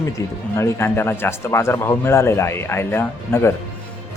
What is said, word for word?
समितीत उन्हाळी कांद्याला जास्त बाजारभाव मिळालेला आहे. अहिल्यानगर